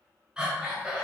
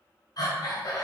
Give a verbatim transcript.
(no speech)